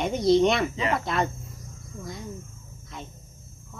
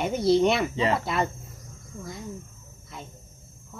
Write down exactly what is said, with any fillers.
cái gì nha, dạ. Nó có trời thầy